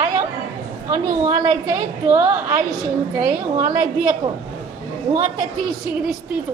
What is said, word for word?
आयो अनि उहाँलाई चाहिँ त्यो आइसियु चाहिँ उहाँलाई दिएको उहाँ त्यति सिग्रिस्टित